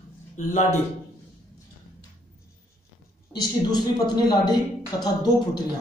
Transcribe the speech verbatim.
लाडी, इसकी दूसरी पत्नी लाडी तथा दो पुत्रियां।